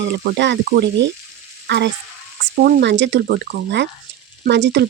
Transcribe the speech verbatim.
இதில் போட்டு அது கூடவே அரை ஸ்பூன் மஞ்சத்தூள் போட்டுக்கோங்க. மஞ்சத்தூள்